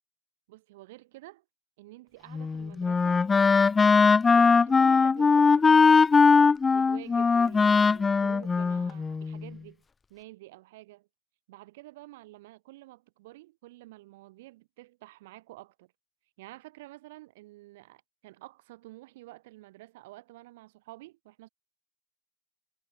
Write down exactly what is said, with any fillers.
بُصّي، هو غير كده إن أنتِ قاعدة في المدرسة وبتعملي كل تركيزِك والواجب وال والخروج مع الحاجات دي، نادي أو حاجة. بعد كده بقى مع لمّا كل ما بتكبري، كل ما المواضيع بتفتح معاكم أكتر. يعني أنا فاكرة مثلًا إن كان أقصى طموحي وقت المدرسة أو وقت ما أنا مع صحابي وإحنا